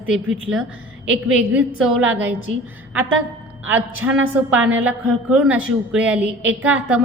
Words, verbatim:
ते पिठलं एक वेगळीच चव लागायची. आता छान असं पाण्याला खळखळून अशी उकळी आली. एका हातामध्ये